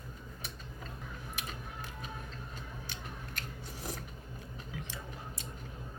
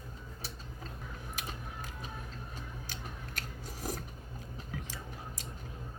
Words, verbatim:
(no speech)